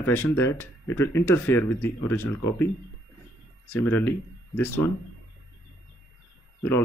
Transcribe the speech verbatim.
fashion that it will interfere with the original copy. Similarly, this one